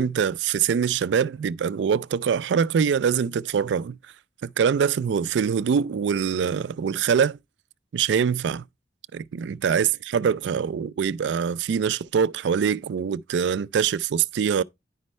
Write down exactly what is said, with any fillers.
انت في سن الشباب بيبقى جواك طاقة حركية لازم تتفرغ. فالكلام ده في الهو- في الهدوء وال- والخلا مش هينفع. انت عايز تتحرك ويبقى في نشاطات حواليك وتنتشر في وسطيها.